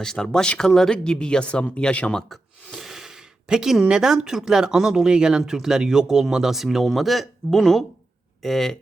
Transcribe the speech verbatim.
arkadaşlar. Başkaları gibi yasam, yaşamak. Peki neden Türkler, Anadolu'ya gelen Türkler yok olmadı, asimile olmadı? Bunu e,